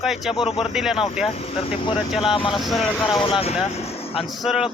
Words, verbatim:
कायच्या बरोबर दिल्या नव्हत्या, तर ते परत त्याला आम्हाला सरळ करावं लागलं आणि सरळ